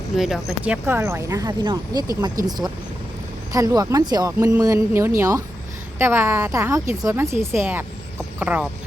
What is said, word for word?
หน่วยดอกกระเจี๊ยบก็อร่อยนะคะพี่น้องนี่ติ๊กมากินสดถ้าลวกมันสิออกมึนๆเหนียวๆแต่ว่าถ้าเฮากินสดมันสิแซ่บกรอบ